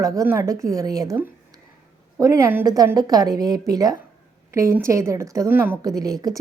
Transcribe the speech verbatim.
മുളക് നടു കീറിയതും ഒരു രണ്ട് തണ്ട് കറിവേപ്പില ക്ലീൻ ചെയ്തെടുത്തതും നമുക്കിതിലേക്ക്